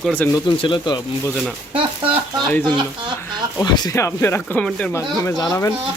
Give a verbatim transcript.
করছেন, নতুন ছেলে তো বোঝে না, এই জন্য অবশ্যই আপনারা কমেন্টের মাধ্যমে জানাবেন।